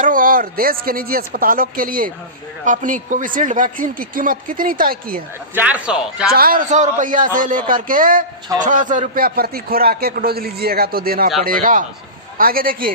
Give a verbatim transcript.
और देश के निजी अस्पतालों के लिए अपनी कोविशील्ड वैक्सीन की कीमत कितनी तय की है? चार सौ चार सौ रुपया से लेकर के छह सौ रुपया प्रति खुराक एक डोज लीजिएगा तो देना पड़ेगा। आगे देखिए।